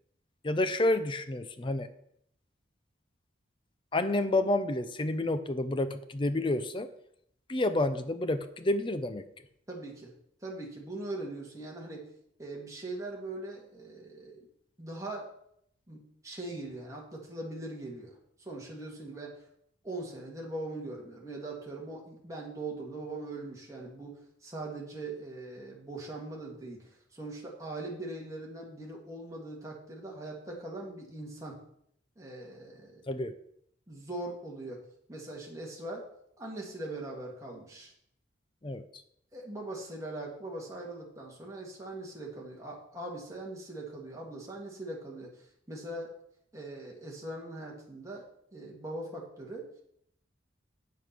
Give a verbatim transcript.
Ya da şöyle düşünüyorsun, hani annen baban bile seni bir noktada bırakıp gidebiliyorsa bir yabancı da bırakıp gidebilir demek ki. Tabii ki. Tabii ki. Bunu öğreniyorsun. Yani hani e, bir şeyler böyle e, daha şey geliyor yani atlatılabilir geliyor. Sonuçta diyorsun ki ben on senedir babamı görmüyorum ya da atıyorum o, ben doğduğumda babam ölmüş. Yani bu sadece e, boşanma da değil. Sonuçta aile bireylerinden biri olmadığı takdirde hayatta kalan bir insan e, Tabii. zor oluyor. Mesela şimdi Esra annesiyle beraber kalmış. Evet. E, babasıyla alakalı, babası ayrıldıktan sonra Esra annesiyle kalıyor. A- abisi annesiyle kalıyor. Ablası annesiyle kalıyor. Mesela e, Esra'nın hayatında e, baba faktörü